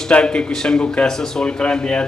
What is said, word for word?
Type के question को कैसे सोल्व कराएं दिया है।